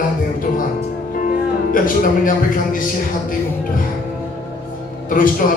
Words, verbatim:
hadir Tuhan, yang sudah menyampaikan isi hati-Mu Tuhan. Terus Tuhan